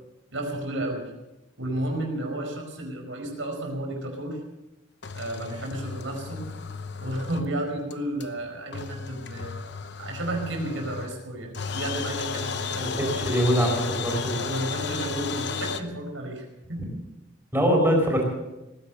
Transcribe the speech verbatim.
لفه طويله قوي. والمهم ان هو الشخص اللي الرئيس ده اصلا هو ديكتاتور، آه ما بيحبش غير نفسه وبيعمل كل آه اي حد شبه كيم كده رئيس كوريا بيعمل اي حاجه. اليهود عملوا برضه. لا والله اتفرجت